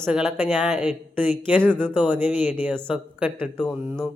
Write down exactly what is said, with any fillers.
വീഡിയോസുകളൊക്കെ ഞാൻ ഇട്ടിരിക്കരുത് തോന്നിയ വീഡിയോസൊക്കെ ഇട്ടിട്ട് ഒന്നും